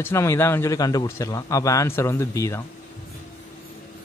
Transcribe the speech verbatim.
நம்ம இதாங்கன்னு சொல்லி கண்டுபிடிச்சிடலாம். அப்போ ஆன்சர் வந்து பி தான்.